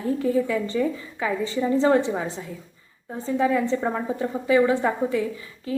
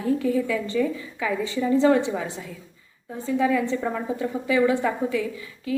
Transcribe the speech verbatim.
की हे त्यांचे कायदेशीर आणि जवळचे वारस आहे. तहसीलदार यांचे प्रमाणपत्र फक्त एवढंच दाखवते की